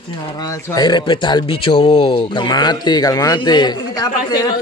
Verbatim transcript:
Hay que respetar al bicho vos. Calmate, calmate.